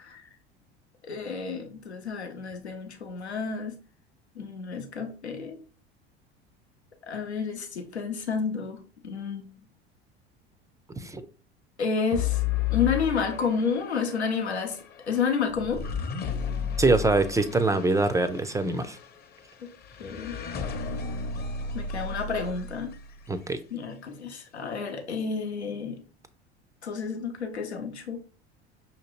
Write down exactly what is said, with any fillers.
Eh, entonces, a ver, no es de mucho más, no es café. A ver, estoy pensando. mm, ¿Es un animal común o es un animal as- ¿Es un animal común? Sí, o sea, existe en la vida real ese animal. Eh, Me queda una pregunta. Ok. Miércoles. A ver, eh, entonces no creo que sea un chu.